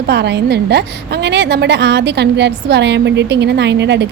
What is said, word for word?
പറയുന്നുണ്ട്. അങ്ങനെ നമ്മുടെ ആദ്യ കൺഗ്രാറ്റ്സ് പറയാൻ വേണ്ടിയിട്ട് ഇങ്ങനെ നയനയുടെ അടുക്ക